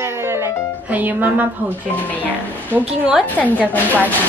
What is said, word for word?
嚟嚟嚟，係要媽媽抱住係咪啊？冇見我一陣就咁掛住